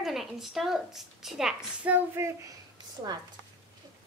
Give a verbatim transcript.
We're going to install it to that silver slot.